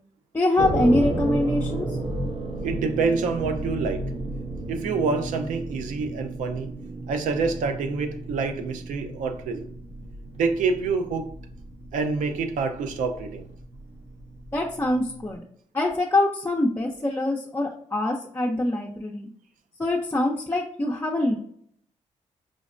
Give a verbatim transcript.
Do you have any recommendations? It depends on what you like. If you want something easy and funny, I suggest starting with light mystery or thrill. They keep you hooked and make it hard to stop reading. That sounds good. I'll check out some bestsellers or ask at the library. So it sounds like you have a